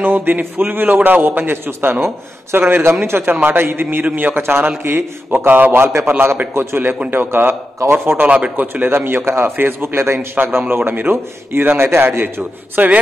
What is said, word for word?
నేను దీన్ని ఫుల్ వ్యూలో కూడా ఓపెన్ చేసి చూస్తాను. సో ఇక్కడ మీరు గమనించవచ్చు అనమాట, ఇది మీరు మీ యొక్క ఛానల్ కి ఒక వాల్ పేపర్ లాగా పెట్టుకోవచ్చు, లేకుంటే ఒక కవర్ ఫోటో లాగా పెట్టుకోవచ్చు, లేదా మీ యొక్క ఫేస్బుక్ లేదా ఇన్స్టాగ్రామ్ లో కూడా మీరు ఈ విధంగా అయితే యాడ్ చేయొచ్చు. సో